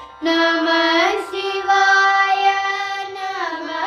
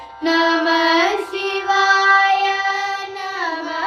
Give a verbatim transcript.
नमः शिवाय।